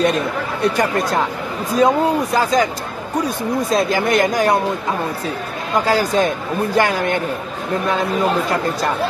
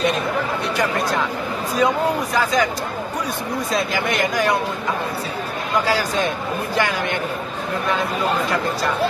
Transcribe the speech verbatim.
a capital. It's the woman who said, could you say, the American, I am on say, okay, say, Munjana, no capital.